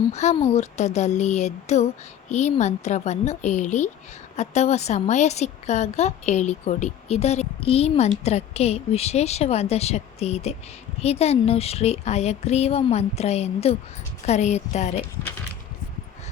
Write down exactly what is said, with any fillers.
ಬ್ರಹ್ಮಮುಹೂರ್ತದಲ್ಲಿ ಎದ್ದು ಈ ಮಂತ್ರವನ್ನು ಹೇಳಿ ಅಥವಾ ಸಮಯ ಸಿಕ್ಕಾಗ ಹೇಳಿಕೊಡಿ. ಇದರ ಈ ಮಂತ್ರಕ್ಕೆ ವಿಶೇಷವಾದ ಶಕ್ತಿ ಇದೆ. ಇದನ್ನು ಶ್ರೀ ಹಯಗ್ರೀವ ಮಂತ್ರ ಎಂದು ಕರೆಯುತ್ತಾರೆ.